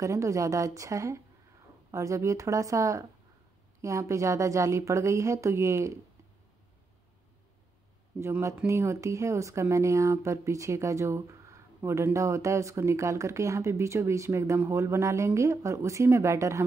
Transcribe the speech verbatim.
करें तो ज़्यादा अच्छा है। और जब ये थोड़ा सा यहाँ पे ज़्यादा जाली पड़ गई है तो ये जो मथनी होती है उसका मैंने यहाँ पर पीछे का जो वो डंडा होता है उसको निकाल करके यहाँ पे बीचों बीच में एकदम होल बना लेंगे और उसी में बैटर हम